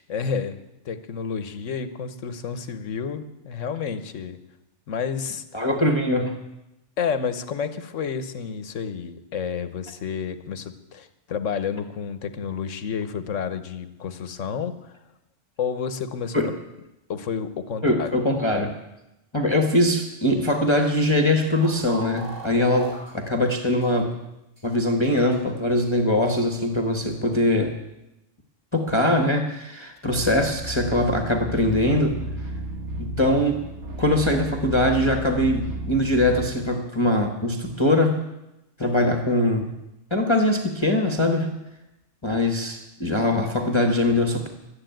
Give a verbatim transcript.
É, tecnologia e construção civil, realmente. Mas Água para mim, ó. é, mas como é que foi assim isso aí? É, você começou trabalhando com tecnologia e foi para a área de construção, ou você começou na, ou foi o Foi, foi o contrário? contrário. Eu fiz em faculdade de engenharia de produção, né? Aí ela acaba te dando uma, uma visão bem ampla, vários negócios, assim, para você poder tocar, né? Processos que você acaba, acaba aprendendo. Então, quando eu saí da faculdade, já acabei indo direto, assim, para uma construtora, trabalhar com... Eram casinhas pequenas, sabe? Mas já a faculdade já me deu essa